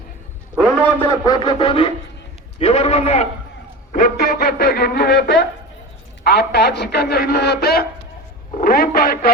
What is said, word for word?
రెండు వందల కోట్లతోని ఎవరివన్నా కొత్త కొత్త ఇల్లు పోతే ఆ పాక్షికంగా ఇల్లు పోతే రూపాయి